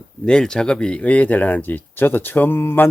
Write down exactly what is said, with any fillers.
내일 작업이 어떻게 되려는지 저도 처음 만